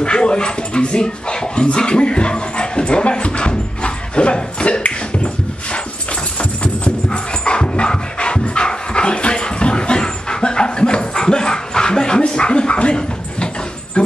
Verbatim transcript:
Boy, easy, easy, come here. Come back, come back, sit. Come on, come on, come on, come on, come on, come on, come on.